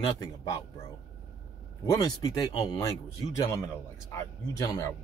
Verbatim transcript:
nothing about, bro. Women speak their own language. You gentlemen are like, I, you gentlemen are